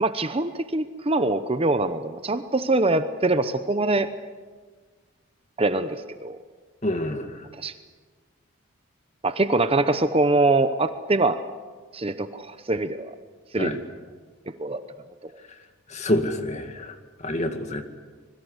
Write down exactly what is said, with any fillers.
まあ基本的に熊も臆病なので、まあちゃんとそういうのやってればそこまで、あれなんですけど、うん、まあ確かに。まあ結構なかなかそこもあって、まあ、知床、そういう意味では、スリはい。ル旅行だったかなと。そうですね。ありがとうございます。